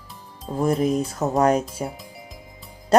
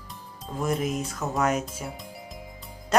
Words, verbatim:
вириє і сховається.